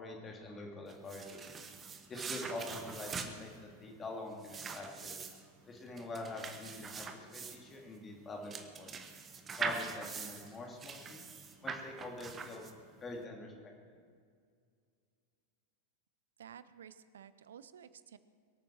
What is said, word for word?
operators and local authorities. This group also provides insight that data alone can extract. Listening well has been a critical issue in the public report. Public testing more smoothly when stakeholders feel heard and respected. That respect also extends